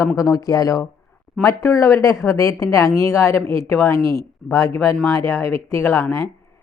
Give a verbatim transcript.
നമുക്ക് നോക്കിയാലോ. മറ്റുള്ളവരുടെ ഹൃദയത്തിൻ്റെ അംഗീകാരം ഏറ്റുവാങ്ങി ഭാഗ്യവാന്മാരായ വ്യക്തികളാണ്